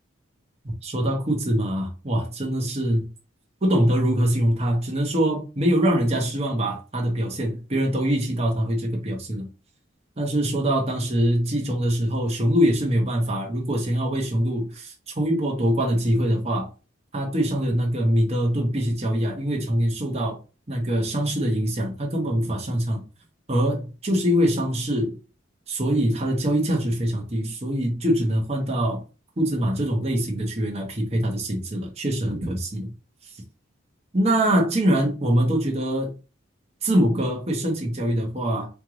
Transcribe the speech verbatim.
说到裤子嘛，哇，真的是不懂得如何形容他，只能说没有让人家失望吧。他的表现，别人都预期到他会这个表现了。但是说到当时季中的时候，雄鹿也是没有办法。如果想要为雄鹿冲一波夺冠的机会的话，他对上的那个米德尔顿必须交易啊，因为常年受到那个伤势的影响，他根本无法上场。而就是因为伤势，所以他的交易价值非常低，所以就只能换到库兹马这种类型的球员来匹配他的薪资了，确实很可惜。那既然我们都觉得字母哥会申请交易的话，